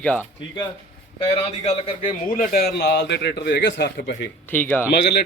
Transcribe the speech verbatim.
ਠੀਕ ਆ ਠੀਕ ਆ। ਟਾਇਰਾਂ ਦੀ ਗੱਲ ਕਰਕੇ ਮੂਹਰਲੇ ਟਾਇਰ ਨਾਲ ਦੇ ਟਰੈਕਟਰ ਦੇ ਹੈਗੇ ਸੱਠ ਪੈਸੇ। ਠੀਕ ਆ। ਮਗਰਲੇ